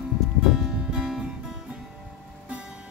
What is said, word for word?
(no speech)